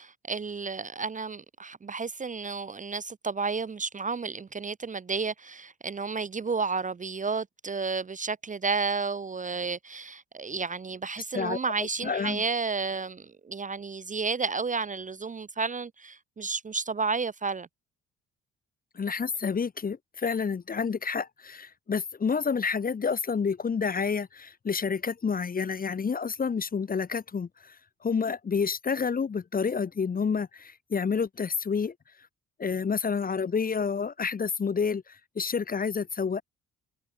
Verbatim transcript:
ال أنا م ح باحس إنه الناس الطبيعية مش معاهم الإمكانيات المادية إن هم يجيبوا عربيات آه، بالشكل ده، ويعني باحس إن هم استعراض عايشين بقى. حياة يعني زيادة أوي عن اللزوم، فعلًا مش مش طبيعية فعلًا. أنا حاسة بيكِ، فعلًا أنتِ عندِك حق، بس معظم الحاجات دي أصلًا بيكون دعاية لشركات معيّنة، يعني هي أصلًا مش ممتلكاتهم، هم بيشتغلوا بالطريقة دي، إن هم يعملوا تسويق، آآ مثلًا عربية أحدث موديل الشركة عايزة تسوّق